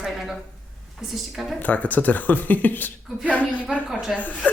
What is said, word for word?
fajnego. Jesteś ciekawy? Tak, a co ty robisz? Kupiłam mini warkocze.